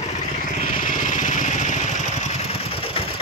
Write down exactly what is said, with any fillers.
(no speech)